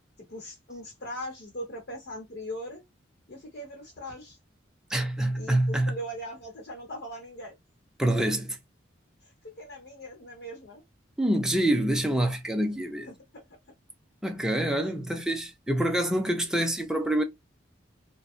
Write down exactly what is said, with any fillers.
tipo os, uns trajes de outra peça anterior, e eu fiquei a ver os trajes. E depois, quando eu olhei à volta, já não estava lá ninguém. Perdeste. Fiquei na minha, na mesma. Hum, que giro, deixa-me lá ficar aqui a ver. Ok, olha, muito fixe. Eu por acaso nunca gostei assim propriamente